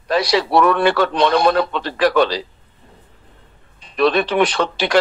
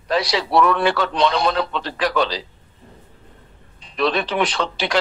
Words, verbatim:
তাই সে গুরুর নিকট মনে মনে প্রতিজ্ঞা করে, যদি তুমি সত্যিকার